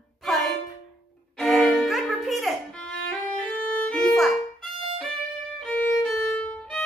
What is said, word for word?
pipe, and good. Repeat it.